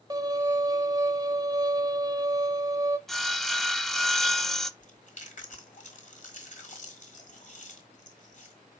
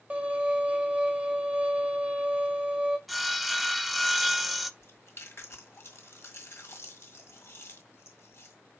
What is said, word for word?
(no speech)